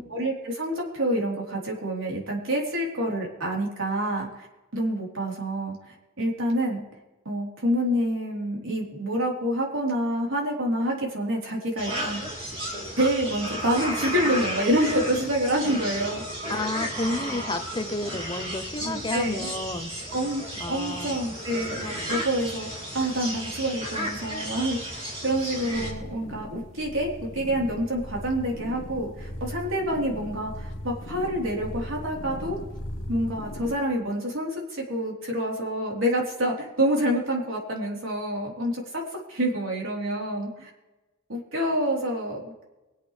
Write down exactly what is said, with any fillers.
어릴 때 성적표 이런 거 가지고 오면 일단 깨질 거를 아니까 너무 못 봐서 일단은 어 부모님이 뭐라고 하거나 화내거나 하기 전에 자기가 일단 제일 먼저 '나는 죽이려고.' 막 이런 것부터 시작을 하는 거예요. 아 본인이 자책을 먼저 심하게 하면 네. 엄 아 엄청 네 막 도서에서 "아 난 낙수하겠다." 이러면서 막 그런 식으로 뭔가 웃기게, 웃기게 하는데 엄청 과장되게 하고 어 상대방이 뭔가 막 화를 내려고 하다가도 뭔가 저 사람이 먼저 선수치고 들어와서 내가 진짜 너무 잘못한 것 같다면서 엄청 싹싹 빌고 막 이러면 웃겨서